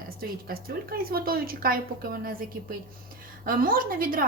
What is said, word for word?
стоїть кастрюлька із водою, чекаю, поки вона закипить. Можна відразу